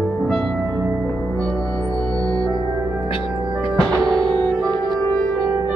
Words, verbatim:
(no speech)